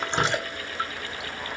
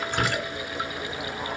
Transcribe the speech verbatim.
(no speech)